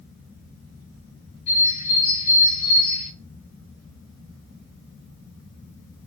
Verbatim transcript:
(no speech)